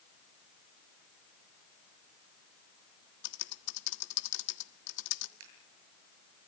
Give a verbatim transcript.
(no speech)